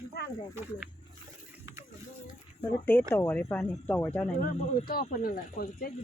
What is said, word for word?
เราจะเตะต่อเลยฟ้านี่ต่อเจ้าไหนนี่ต่อคนนึงแหละคนเตะ